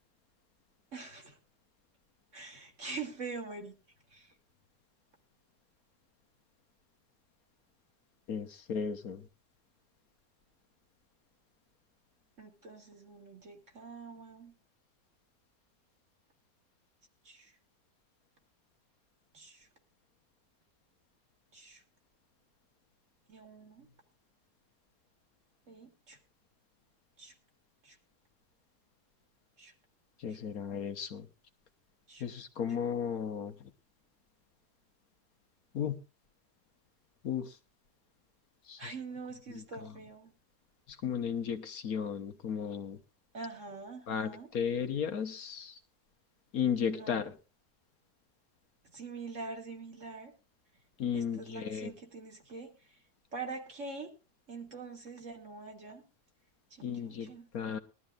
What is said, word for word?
Qué feo, Mari. ¿Qué es eso? Entonces uno llegaba. Y a uno. Y ¿Qué será eso? Eso es como... Uf, uf, eso Ay, no, es que eso está significa- feo. es como una inyección, como Ajá, ajá. bacterias. Inyectar. No. Similar, similar. Esta es la acción Inye- que tienes que, para que entonces ya no haya chin, chin, chin. inyectar.